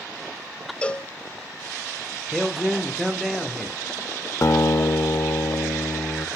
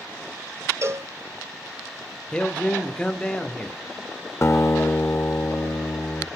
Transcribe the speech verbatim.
Tell June to come down here.